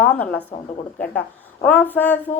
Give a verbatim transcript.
എന്നുള്ള സൗണ്ട് കൊടുക്കുക കേട്ടോ. റഫസു